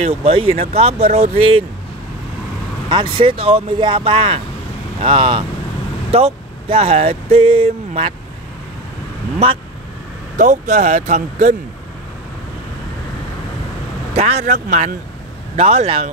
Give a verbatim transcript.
Điều bởi vì nó có protein, axit omega ba, à, tốt cho hệ tim mạch, mắt, tốt cho hệ thần kinh. Cá rất mạnh, đó là